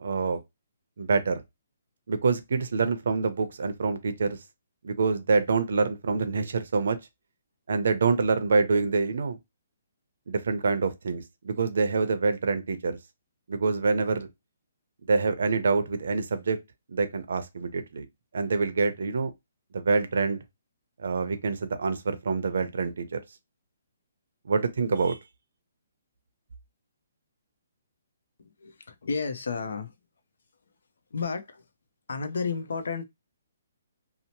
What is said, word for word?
uh, better, because kids learn from the books and from teachers, because they don't learn from the nature so much, and they don't learn by doing the you know different kind of things, because they have the well trained teachers, because whenever they have any doubt with any subject they can ask immediately, and they will get you know the well trained, uh, we can say the answer from the well trained teachers. What do you think about? Yes, uh, but another important